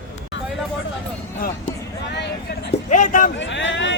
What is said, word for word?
पहिला बॉल